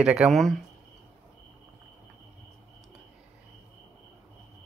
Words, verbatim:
এটা কেমন?